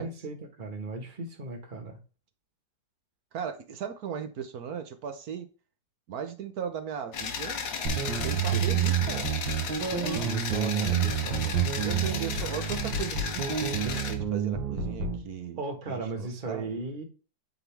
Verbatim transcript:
Receita, cara, e não é difícil, né, cara? Cara, e sabe o que é mais impressionante? Eu passei mais de trinta anos da minha vida sem saber disso, cara. Eu aprendi só olha tanta coisa que a gente fazia na cozinha que Pô, que a cara, gente mas não isso sabe. aí